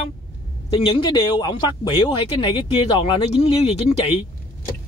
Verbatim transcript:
Thì những cái điều ổng phát biểu hay cái này cái kia toàn là nó dính líu gì chính trị.